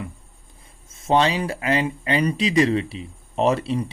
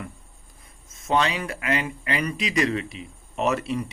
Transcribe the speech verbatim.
Find an antiderivative or integral